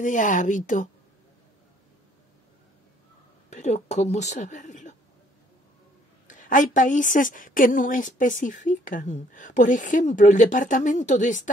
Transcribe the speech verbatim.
de hábito. Pero ¿cómo saberlo? Hay países que no especifican. Por ejemplo, el Departamento de Estado